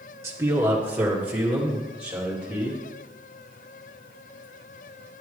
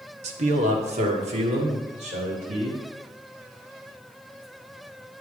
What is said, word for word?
Speel uit Third Film, Charity.